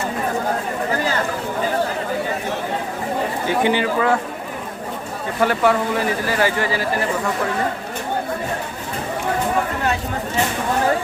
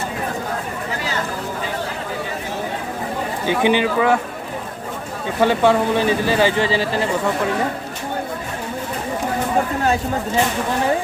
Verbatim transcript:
এইখিনিৰ পৰা এফালে পাৰ হ'বলৈ নিদিলে ৰাইজে যেনে তেনে বচাব কৰিলে।